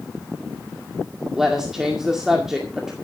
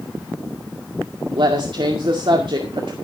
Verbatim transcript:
Let us change the subject